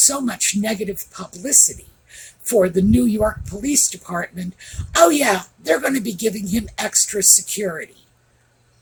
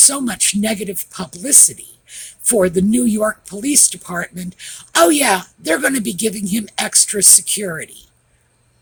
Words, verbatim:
so much negative publicity for the New York Police Department. Oh yeah, they're going to be giving him extra security.